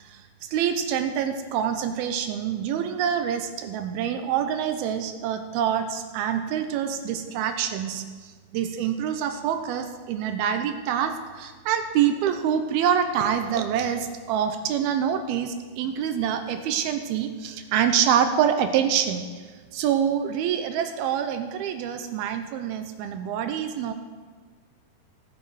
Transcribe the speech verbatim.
Sleep strengthens concentration. During a rest, the brain organizes uh, thoughts and filters distractions. This improves our focus in a daily task, and people who prioritize the rest often are noticed increase the efficiency and sharper attention. So, re- rest all encourages mindfulness when the body is not